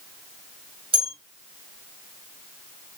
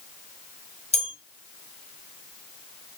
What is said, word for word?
(no speech)